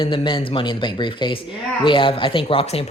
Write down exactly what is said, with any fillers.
In the men's Money in the Bank briefcase, yeah. we have, I think, Roxanne